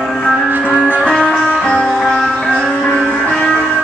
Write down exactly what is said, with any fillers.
(no speech)